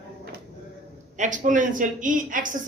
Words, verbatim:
exponential e x